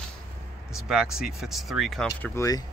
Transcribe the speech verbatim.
This back seat fits three comfortably.